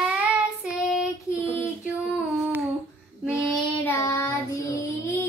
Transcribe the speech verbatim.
ऐसे खींचूं मेरा दी